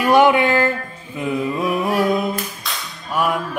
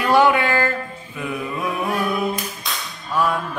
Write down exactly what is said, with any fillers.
Louder. Boo. On the